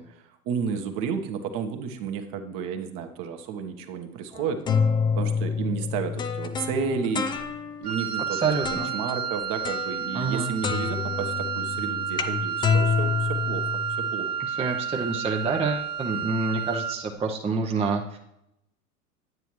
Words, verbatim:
умные зубрилки, но потом в будущем у них, как бы, я не знаю, тоже особо ничего не происходит, потому что им не ставят вот эти вот цели, и у них нет вот этих Абсолютно. бенчмарков, да, как бы, и если им Мгм. не повезет попасть в такую среду, где это есть, то все, все плохо, все плохо. С вами абсолютно солидарен. М, Мне кажется, просто нужно